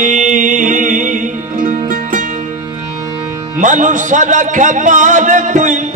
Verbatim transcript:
মানুষ সারা খাবার তুই